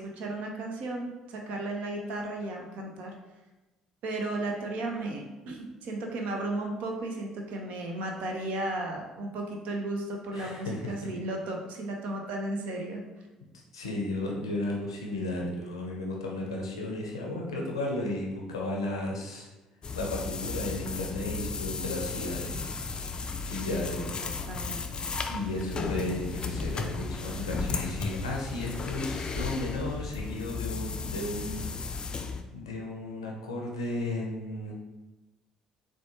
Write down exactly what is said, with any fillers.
escuchar una canción, sacarla en la guitarra y ya cantar. Pero la teoría me siento que me abruma un poco y siento que me mataría un poquito el gusto por la música si lo to- si la tomo tan en serio. Sí, yo, yo era algo similar. Yo a mí me contaba una canción y decía, bueno, quiero tocarlo y buscaba las, la partitura en internet y simplemente la hacía y, y ya. Y, y eso de, yo qué sé, de buscar una canción y decir, ah, sí, esto aquí es todo menor seguido de un, de un, de un acorde